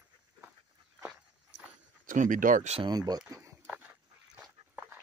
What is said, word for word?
It's going to be dark soon, but